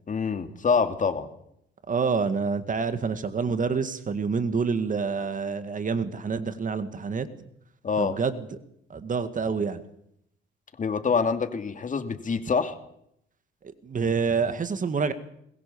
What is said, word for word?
امم صعب طبعا. اه انا انت عارف انا شغال مدرس، فاليومين دول ال- آه، ايام امتحانات، داخلين على امتحانات، اه، فبجد ضغط قوي يعني. بيبقى طبعا عندك الحصص بتزيد، صح؟ بحصص المراجعه